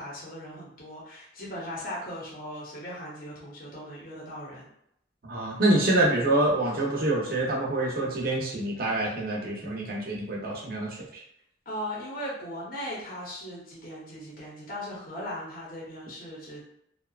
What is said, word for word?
打球的人很多，基本上下课的时候随便喊几个同学都能约得到人。啊，那你现在比如说网球，不是有些他们会说几点起？你大概现在比如说你感觉你会到什么样的水平？呃，因为国内它是几点几几点几，但是荷兰它这边是指